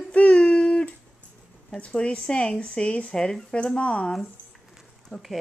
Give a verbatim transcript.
food. That's what he's saying. See, he's headed for the mom. Okay.